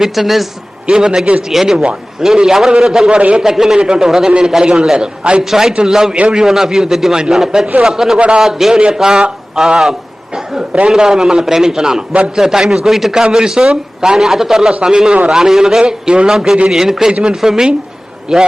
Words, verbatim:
bitterness even against anyone. నేను ఎవరి విరుద్ధం కూడా ఏ కఠినమైనటువంటి హృదయం నేను కలిగి ఉండలేదు. I try to love every one of you with the divine love. నేను ప్రతి ఒక్కరిని కూడా దేవుని యొక్క ప్రేమ ద్వారా మిమ్మల్ని ప్రేమించున్నాను. But the time is going to come very soon. కానీ అతి త్వరలో సమయం రానున్నది. You will not get any encouragement from me.